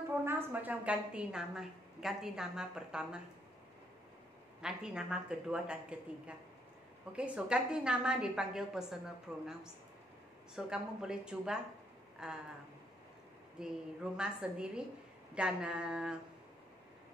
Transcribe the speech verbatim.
Pronounce macam ganti nama, ganti nama pertama, ganti nama kedua dan ketiga. Okay, so ganti nama dipanggil personal pronouns. So kamu boleh cuba uh, di rumah sendiri dan uh,